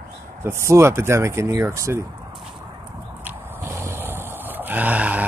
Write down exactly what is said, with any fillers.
the flu epidemic in New York City. Ah.